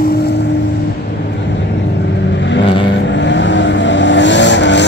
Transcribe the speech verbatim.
(no speech)